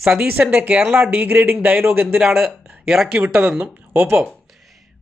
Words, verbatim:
സതീശൻ്റെ Kerala degrading dialogue എന്തിനാണ് ഇറക്കി വിട്ടതെന്നും ഒപ്പം